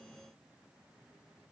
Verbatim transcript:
(no speech)